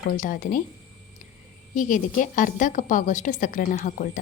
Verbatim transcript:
ಹಾಕ್ಕೊಳ್ತಾ ಇದ್ದೀನಿ. ಈಗ ಇದಕ್ಕೆ ಅರ್ಧ ಕಪ್ ಆಗೋಷ್ಟು ಸಕ್ಕರೆನ ಹಾಕ್ಕೊಳ್ತಾ